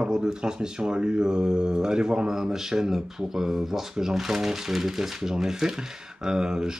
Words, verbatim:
de transmission à l'U, euh, allez voir ma, ma chaîne pour euh, voir ce que j'en pense, les tests que j'en ai fait. Euh, je